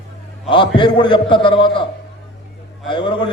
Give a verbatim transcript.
ఆ పేరు కూడా చెప్తా తర్వాత ఎవరు